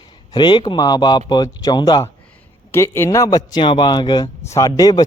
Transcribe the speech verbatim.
ਹਰੇਕ ਮਾਂ ਬਾਪ ਚਾਹੁੰਦਾ ਕਿ ਇਹਨਾਂ ਬੱਚਿਆਂ ਵਾਂਗ ਸਾਡੇ